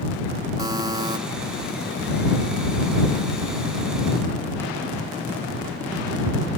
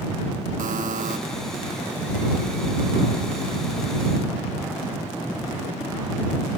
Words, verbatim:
(no speech)